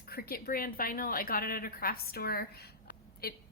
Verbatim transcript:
Cricut brand vinyl. I got it at a craft store. It